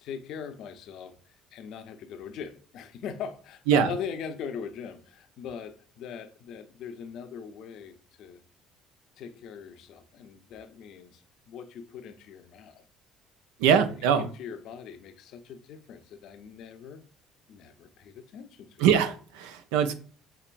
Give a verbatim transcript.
take care of myself and not have to go to a gym. You know, Yeah. nothing against going to a gym, but that that there's another way to take care of yourself, and that means what you put into your mouth, what you Yeah. put No. into your body makes such a difference that I never, never paid attention to it. Yeah. No, it's